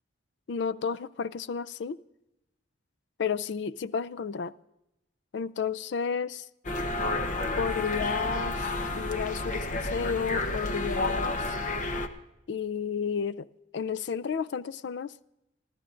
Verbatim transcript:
No todos los parques son así, pero sí, sí puedes encontrar. Entonces, podrías ir al sureste paseo, podrías ir en el centro hay bastantes zonas